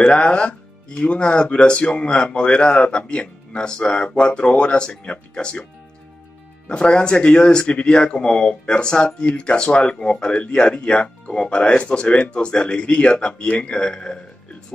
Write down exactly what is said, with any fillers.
moderada y una duración moderada también, unas cuatro horas en mi aplicación. Una fragancia que yo describiría como versátil, casual, como para el día a día, como para estos eventos de alegría también. Eh,